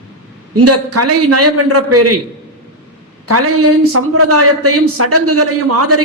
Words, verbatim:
இந்த கலை நயம் என்ற பெயரை கலையின் சம்பிரதாயத்தையும் சடங்குகளையும் ஆதரி